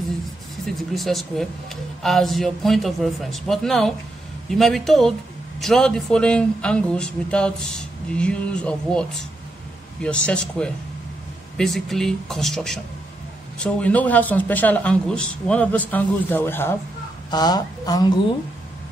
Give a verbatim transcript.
sixty degrees set square as your point of reference. But now you might be told, draw the following angles without the use of what? Your set square, basically construction. So we know we have some special angles. One of those angles that we have are angle